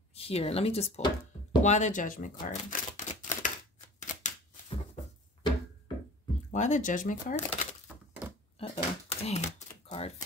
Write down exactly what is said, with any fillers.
here. Let me just pull. Why the Judgment card? Why the Judgment card? Uh-oh. Dang. Card